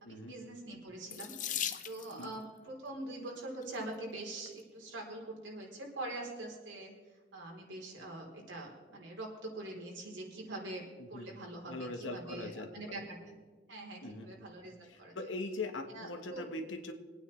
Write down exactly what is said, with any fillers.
আমি হুম, বিজনেস নিয়ে পড়েছিলাম। তো হুম, আ প্রথম দুই বছর হচ্ছে আমাকে বেশ একটু স্ট্রাগল করতে হয়েছে। পরে আস্তে, আস্তে আ আমি বেশ আ এটা মানে রপ্ত করে নিয়েছি যে কিভাবে হুম, করলে ভালো ভালো হবে, রেজাল্ট কিভাবে করা আ যেতে মানে পারে। ব্যাপারটা হ্যাঁ, হ্যাঁ, হুম, হুম। কিভাবে ভালো রেজাল্ট করা তো যাবে। এই যে আ তো আত্মমর্যাদা বৃদ্ধির জ